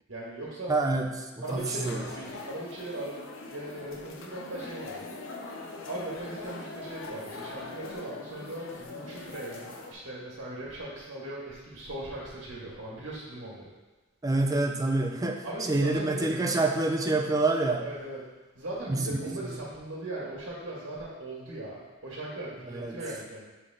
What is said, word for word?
Yani yoksa... Ha evet, o tatsız olur. Onun şey var, bir kapta şey var. Abi özellikle bir şey var, şarkıları var, sonra da uçuk ne? İşte mesela rap şarkısını alıyor, eski bir soul şarkısını çeviriyor falan, biliyorsun değil mi onu? Evet evet tabii. Şeyleri, Metallica şarkılarını şey yapıyorlar ya. Evet evet. Zaten bizim onları sapınladı yani, o şarkılar zaten oldu ya. O şarkılar dinletiyor evet. Yani.